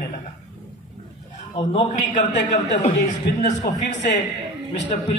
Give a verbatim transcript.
लगा और नौकरी करते करते मुझे इस बिजनेस को फिर से मिस्टर